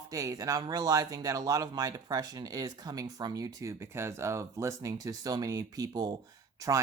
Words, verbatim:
days. And I'm realizing that a lot of my depression is coming from YouTube because of listening to so many people trying